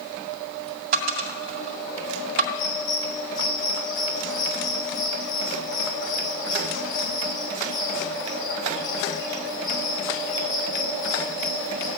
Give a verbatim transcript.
(no speech)